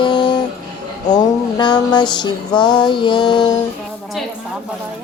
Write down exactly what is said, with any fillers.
ஓம் நம சிவாய.